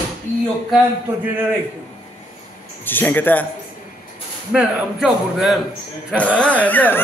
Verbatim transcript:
Io canto Generation. Ci sei anche te? Beh, non c'ho un bordello. Cioè, è vero.